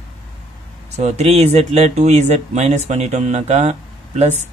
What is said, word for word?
So three z ல two z minus பண்ணிட்டோம்னாக்கா plus